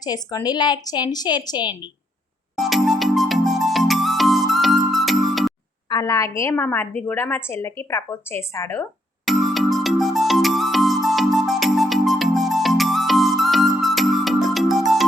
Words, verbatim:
చేసుకోండి, లైక్ చేయండి, షేర్ చేయండి. అలాగే మా మరిది కూడా మా చెల్లెకి ప్రపోజ్ చేశాడు.